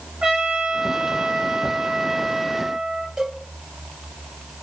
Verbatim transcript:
(no speech)